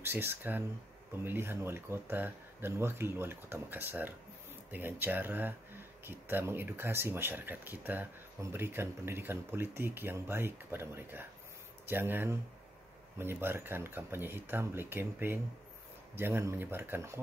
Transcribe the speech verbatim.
sukseskan pemilihan wali kota dan wakil wali kota Makassar dengan cara kita mengedukasi masyarakat kita, memberikan pendidikan politik yang baik kepada mereka. Jangan menyebarkan kampanye hitam, black campaign, jangan menyebarkan hoax.